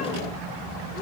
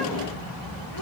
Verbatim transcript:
(no speech)